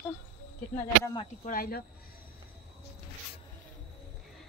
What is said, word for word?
तो कितना ज़्यादा माटी कोड़ाइल।